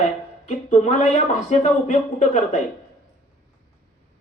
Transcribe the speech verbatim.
की तुम्हाला या भाषेचा उपयोग कुठं करता येईल.